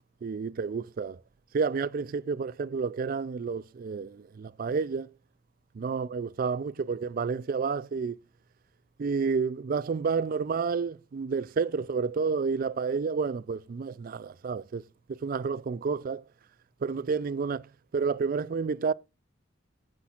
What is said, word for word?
y, y te gusta. Sí, a mí al principio, por ejemplo, lo que eran los, eh, la paella, no me gustaba mucho porque en Valencia vas y, y vas a un bar normal, del centro sobre todo, y la paella, bueno, pues no es nada, ¿sabes? Es, es un arroz con cosas, pero no tiene ninguna... Pero la primera vez que me invitaron